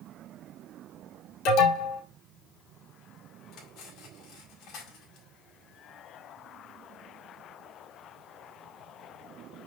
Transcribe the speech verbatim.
(no speech)